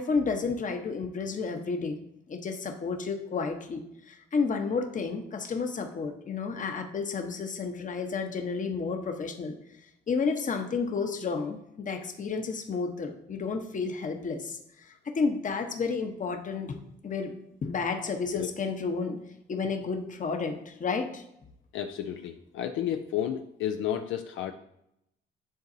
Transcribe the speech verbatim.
iPhone doesn't try to impress you every day. It just supports you quietly. And one more thing, customer support. You know, A- Apple services centralized are generally more professional. Even if something goes wrong, the experience is smoother. You don't feel helpless. I think that's very important where bad services can ruin even a good product, right? Absolutely. I think a phone is not just hard